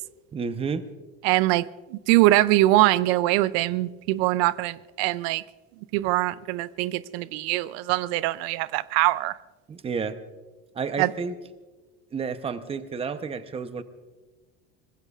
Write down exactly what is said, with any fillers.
mm-hmm. and like do whatever you want and get away with it. And people are not going to, and like people aren't going to think it's going to be you as long as they don't know you have that power. Yeah. I, I think that if I'm thinking, because I don't think I chose one